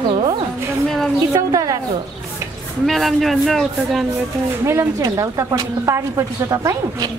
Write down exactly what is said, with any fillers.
चौताराको मेलम्ची भन्दा उता जानुभयो त मेलम्ची भन्दा उतापट्टिको पारीपट्टिको तपाईँ